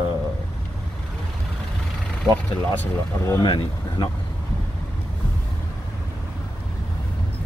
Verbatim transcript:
وقت العصر الروماني هنا.